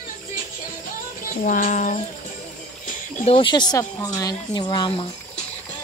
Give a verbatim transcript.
Wow. Doon siya sa pond ni Rama.